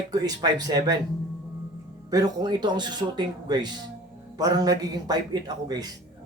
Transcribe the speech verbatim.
ko is five seven. Pero kung ito ang susutin ko guys, parang nagiging five eight ako guys.